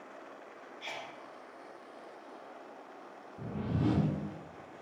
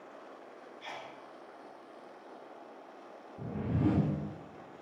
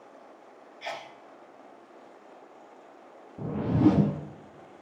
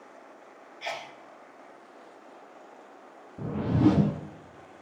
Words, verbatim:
(no speech)